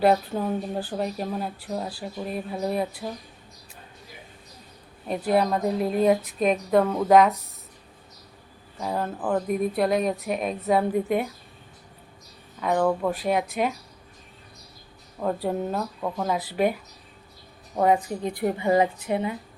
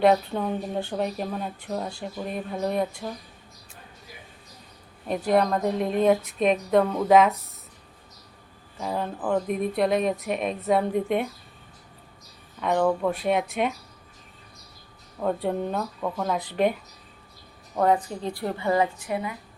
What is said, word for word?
Good afternoon, তোমরা সবাই কেমন আছো? আশা করি ভালোই আছো। এই যে আমাদের লিলি আজকে একদম উদাস, কারণ ওর দিদি চলে গেছে এক্সাম দিতে আর ও বসে আছে ওর জন্য কখন আসবে। ওর আজকে কিছুই ভালো লাগছে না।